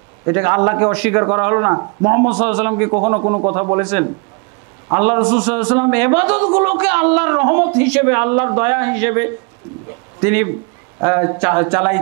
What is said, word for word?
এটাকে আল্লাহকে অস্বীকার করা হলো না? মুহাম্মদ সাল্লাল্লাহু আলাইহি ওয়াসাল্লাম কি কখনো কোনো কথা বলেছেন? আল্লাহ রাসূল সাল্লাল্লাহু আলাইহি ওয়াসাল্লাম ইবাদতগুলোকে আল্লাহর রহমত হিসেবে, আল্লাহর দয়া হিসেবে তিনি চালাই